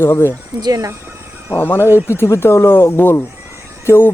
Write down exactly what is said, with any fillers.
হবে যে না, মানে এই পৃথিবীটা হলো গোল, কেউ